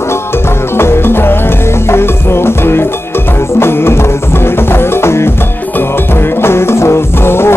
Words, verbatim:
Everything is so free, as good as it can be. God, make it your soul.